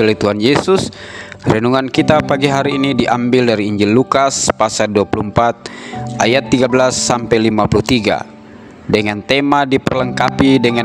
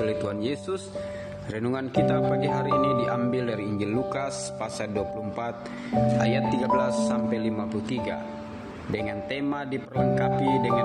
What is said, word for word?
oleh Tuhan Yesus. Renungan kita pagi hari ini diambil dari Injil Lukas pasal dua puluh empat ayat tiga belas sampai lima puluh tiga dengan tema diperlengkapi dengan